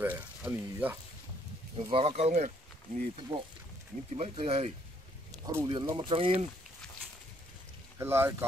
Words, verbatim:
Ani ya. Vaka kalnge ni tipo ni timai thei hai. Kharu lian lama tangin helai ka